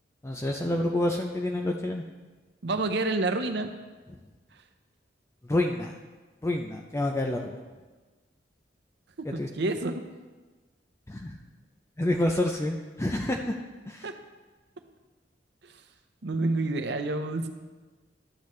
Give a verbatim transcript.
Entonces, esa es la preocupación que tienen los chilenos. Vamos a quedar en la ruina. Ruina, ruina, que vamos a quedar en la ruina. ¿Qué, ¿Qué es eso? Es de consorcio. No tengo idea, yo.